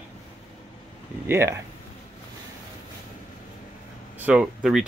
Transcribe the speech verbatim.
yeah. So the